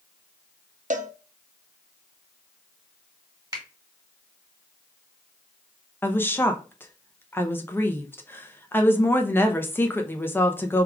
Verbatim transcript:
I was shocked. I was grieved. I was more than ever secretly resolved to go